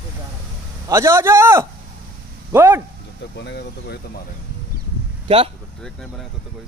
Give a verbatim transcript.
आ जाओ आ जाओ। गुड। जब तक बनेगा तब तक वही तो मारेंगे। क्या? जब तक ट्रैक नहीं बनेगा तब तक वही